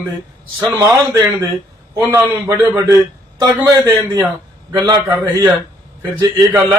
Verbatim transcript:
ਦੇ ਸਨਮਾਨ ਦੇਣ ਦੇ ਉਹਨਾਂ ਨੂੰ ਵੱਡੇ ਵੱਡੇ ਤਗਮੇ ਦੇਣ ਦੀਆਂ ਗੱਲਾਂ ਕਰ ਰਹੀ ਹੈ। ਫਿਰ ਜੇ ਇਹ ਗੱਲ